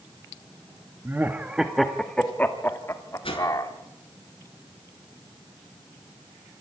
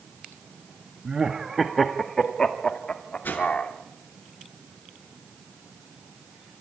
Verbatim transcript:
(no speech)